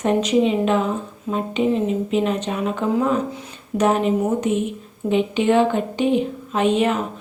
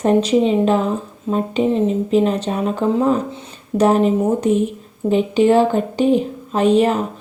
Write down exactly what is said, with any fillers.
సంచి నిండా మట్టిని నింపిన జానకమ్మ దాని మూతి గట్టిగా కట్టి, అయ్యా